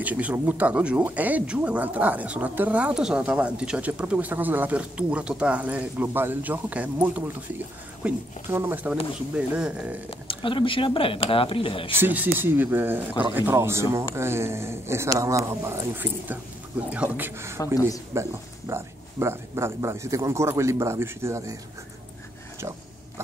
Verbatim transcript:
Cioè, mi sono buttato giù e giù è un'altra area, sono atterrato e sono andato avanti, cioè c'è proprio questa cosa dell'apertura totale, globale del gioco che è molto molto figa. Quindi secondo me sta venendo su bene. E... potrebbe uscire a breve, per aprile esce. Sì, sì, sì, beh, però è prossimo e, e sarà una roba infinita, così occhio. Quindi bello, bravi, bravi, bravi, bravi, siete ancora quelli bravi usciti da lei. Ciao.